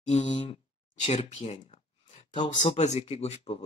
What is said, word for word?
i cierpienia. Ta osoba z jakiegoś powodu